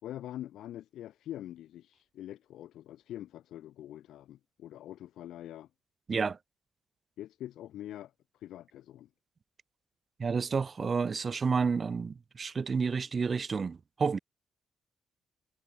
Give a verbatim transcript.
Vorher waren, waren es eher Firmen, die sich Elektroautos als Firmenfahrzeuge geholt haben oder Autoverleiher. Ja. Jetzt geht es auch mehr Privatpersonen. Ja, das ist doch, äh, ist doch schon mal ein, ein Schritt in die richtige Richtung. Hoffentlich.